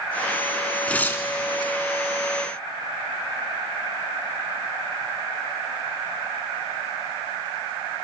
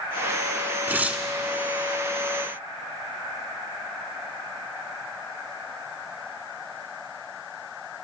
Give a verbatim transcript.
(no speech)